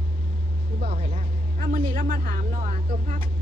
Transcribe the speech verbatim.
คือบอกให้แล้วถ้ามื้อนี้เรามาถามเนาะสมภาพ